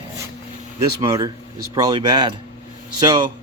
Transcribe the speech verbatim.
this motor is probably bad. So